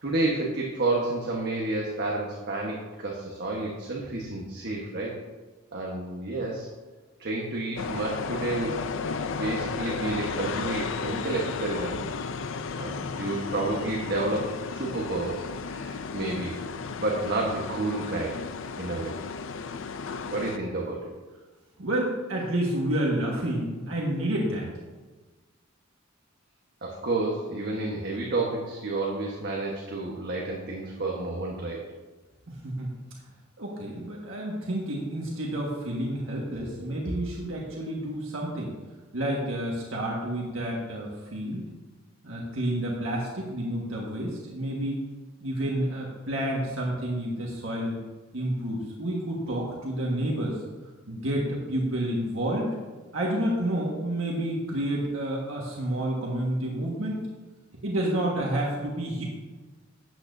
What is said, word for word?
Today, if a kid falls in some areas, parents panic because the soil itself isn't safe, right? And yes, trained to eat mud today would basically be like ultimate medical experiment. Uh, we would probably develop superpowers, maybe, but not the cool kind, in a way. What do you think about it? Well, at least we are lucky. I needed that. Of course, even in heavy topics, you always manage to lighten things for a moment, right? Okay, but I'm thinking instead of feeling helpless, maybe you should actually do something like uh, start with that uh, field, uh, clean the plastic, remove the waste, maybe even uh, plant something if the soil improves. We could talk to the neighbors, get people involved. I do not know, maybe create a, a small community movement. It does not have to be huge.